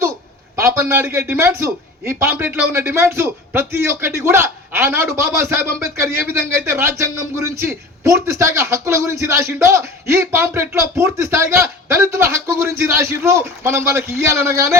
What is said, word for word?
పాపన్న అడిగే డిమాండ్స్, ఈ పాంప్లెట్ లో ఉన్న డిమాండ్స్ ప్రతి ఒక్కటి కూడా ఆనాడు బాబాసాహెబ్ అంబేద్కర్ ఏ విధంగా అయితే రాజ్యాంగం గురించి పూర్తి స్థాయిగా హక్కుల గురించి రాసిండో ఈ పాంప్లెట్ లో పూర్తి స్థాయిగా దళితుల హక్కు గురించి రాసిండ్రు. మనం వాళ్ళకి ఇయ్యాలనగానే